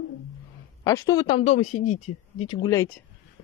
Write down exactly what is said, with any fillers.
А что вы там дома сидите? Идите гуляйте.